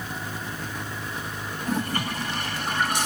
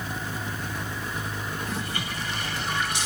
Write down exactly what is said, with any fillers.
(no speech)